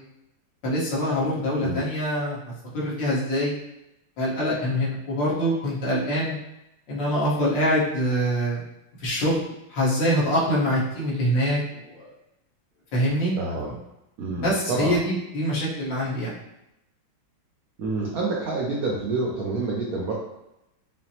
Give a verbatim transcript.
فلسه بقى هاروح دولة تانية هاستقر فيها إزاي؟ فالقلق كان هنا، وبرضه كنت قلقان إن أنا أفضل قاعد في الشغل، ه إزاي هاتأقلم مع الteam اللي هناك و فاهمني؟ آه، إمم، بس هي طبعًا. دي دي المشاكل اللي عندي يعني. إمم، عندك حق جدًا في دي نقطة مهمة جدًا بر